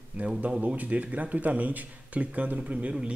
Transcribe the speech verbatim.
né, o download dele gratuitamente, clicando no primeiro link